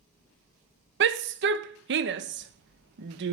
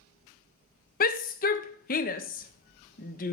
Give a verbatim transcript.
Mister Penis, do